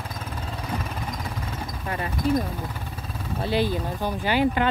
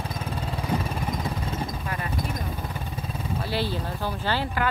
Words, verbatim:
Vou parar aqui, meu amor. Olha aí, nós vamos já entrar